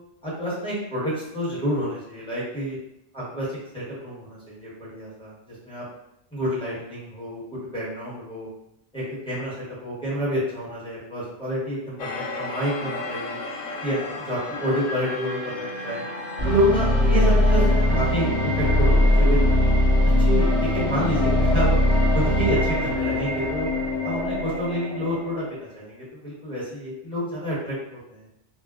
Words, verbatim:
आपके पास ना एक प्रोडक्ट्स तो ज़रूर होने चाहिए, लाइक कि आपके पास एक सेटअप रूम होना चाहिए बढ़िया-सा, जिसमें आप गुड लाइटनिंग हो, गुड बैकग्राउंड हो, एक कैमरा सेटअप हो, कैमरा भी अच्छा होना चाहिए आपके पास, क्वालिटी एकदम परफेक्ट हो, माइक होना चाहिए कि अ, जो आपकी ऑडियो क्वालिटी वो भी परफेक्ट है। तो लोग ना ये सब चीज़ें काफ़ी इम्पैक्टफुल होती है, जब एक अच्छी ठीक है, मान लीजिए कि आप खुद ही अच्छे घर में रहेंगे, तो आप अपने कॉस्ट ऑफ लिविंग लोअर थोड़ा करना चाहेंगे, तो बिल्कुल वैसे ही है कि लोग ज़्यादा अट्रैक्ट होते हैं।